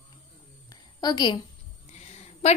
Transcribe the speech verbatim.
Okay.